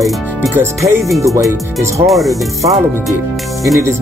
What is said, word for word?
because paving the way is harder than following it, and it is